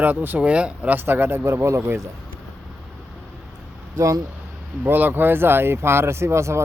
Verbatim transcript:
রাত উঁচু হয়ে রাস্তাঘাট একবার বলক হয়ে যায়। যখন বলক হয়ে যায় এই পাহাড়ের চিপা চাপা